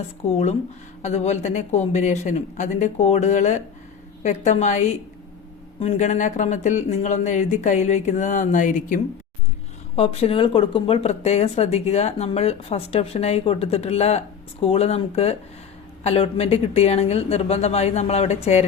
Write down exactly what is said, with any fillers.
സ്കൂളും അതുപോലെ തന്നെ കോമ്പിനേഷനും അതിൻ്റെ കോഡുകൾ വ്യക്തമായി മുൻഗണനാക്രമത്തിൽ നിങ്ങളൊന്ന് എഴുതി കയ്യിൽ വയ്ക്കുന്നത് നന്നായിരിക്കും. ഓപ്ഷനുകൾ കൊടുക്കുമ്പോൾ പ്രത്യേകം ശ്രദ്ധിക്കുക. നമ്മൾ ഫസ്റ്റ് ഓപ്ഷനായി കൊടുത്തിട്ടുള്ള സ്കൂള് നമുക്ക് അലോട്ട്മെൻറ്റ് കിട്ടുകയാണെങ്കിൽ നിർബന്ധമായി നമ്മൾ അവിടെ ചേരണം.